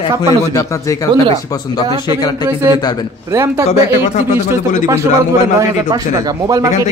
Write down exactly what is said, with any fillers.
ছাপ্পান্ন জিবি আপনার যে কালারটা বেশি পছন্দ আপনি সেই কালারটা কিন্তু নিতে পারবেন। র‍্যাম থাকবে এইট জিবি, স্টোরেজ থাকবে পাঁচশো বারো জিবি, নয় হাজার পাঁচশো টাকা। Mobile market